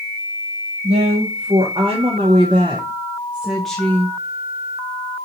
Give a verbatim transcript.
"No, for I'm on my way back," said she.